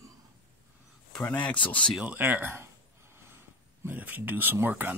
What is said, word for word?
front axle seal there. Might have to do some work on